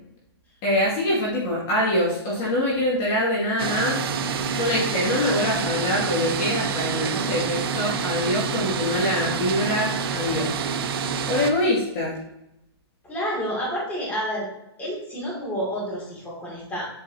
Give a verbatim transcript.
Eh, así que fue tipo, adiós. O sea, no me quiero enterar de nada más. Yo le dije, no me vuelvas a hablar de lo que es hasta el mensaje de texto. Adiós con tu mala vibra. Adiós. Por egoísta. Claro, aparte, a ver, él si no tuvo otros hijos con esta